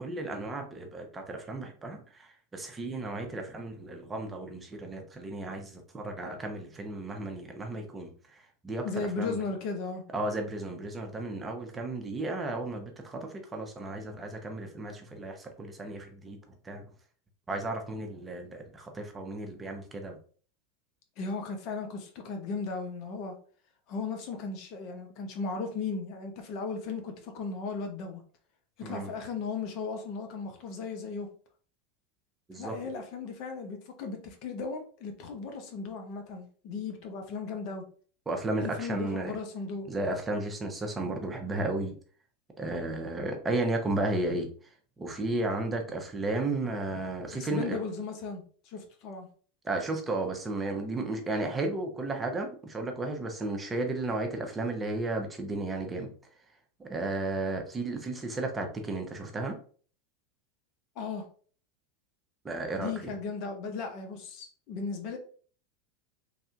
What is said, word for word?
كل الأنواع ب- ب- بتاعت الأفلام بحبها. بس في نوعية الأفلام الغامضة والمثيرة اللي هي تخليني عايز أتفرج على أكمل الفيلم مهما ي- مهما يكون. دي أكتر زي أفلام. بريزنر كده اه. اه زي بريزون بريزون ده من أول كام دقيقة، أول ما البت اتخطفت خلاص أنا عايز عايز أكمل الفيلم، عايز أشوف إيه اللي هيحصل كل ثانية في جديد وبتاع، وعايز أعرف مين اللي اللي خاطفها ومين اللي بيعمل كده. ايه هو كان فعلا قصته كانت جامدة أوي، إن هو هو نفسه ما كانش يعني ما كانش معروف مين. يعني أنت في الأول الفيلم كنت فاكر إن هو الواد دوت، يطلع في مم. الآخر إن هو مش هو أصلا، إن هو كان مخطوف زي زيه. لا هي بالظبط. الأفلام دي فعلا اللي بتفكر بالتفكير دوت، اللي بتخرج بره الصندوق عامة، دي بتبقى أفلام جامدة أوي. وأفلام أي فيلم الأكشن بيخرج بره الصندوق. زي أفلام جيسون ستاثام برضو بحبها قوي. آه، ايا يكن بقى هي ايه. وفي عندك افلام آه، في فيلم اكسبندبلز مثلا شفته طبعا. آه، شفته اه، بس م- دي مش يعني حلو وكل حاجه، مش هقول لك وحش، بس مش هي دي نوعيه الافلام اللي هي بتشدني يعني جامد. آه، في في السلسله بتاعت تيكن، انت شفتها؟ اه آه، ايه رايك دي كانت فيها؟ جامدة أوي. بس لا يا بص بالنسبة لي